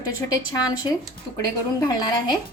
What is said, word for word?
छोटे छोटे छान असे तुकडे करून घालणार आहे.